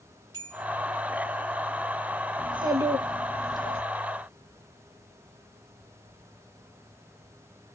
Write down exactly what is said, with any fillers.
Aduh.